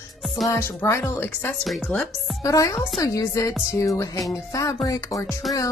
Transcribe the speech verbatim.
slash bridal accessory clips, but I also use it to hang fabric or trim